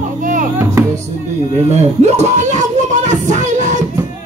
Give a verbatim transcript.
Yes, indeed. Amen. Look how that woman is silent.